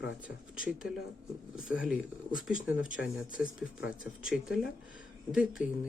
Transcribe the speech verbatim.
Праця вчителя, взагалі успішне навчання – це співпраця вчителя, дитини